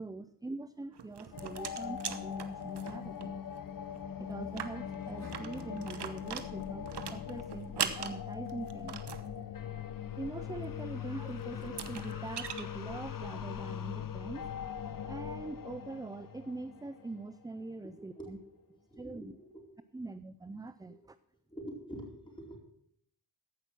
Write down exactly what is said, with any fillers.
Thus, emotion fuels solutions and emotional intelligence. It also helps us live in behaviors without suppressing or traumatizing things. Emotional intelligence teaches us to detach with love rather than indifference, and overall, it makes us emotionally resilient, still kind and open hearted.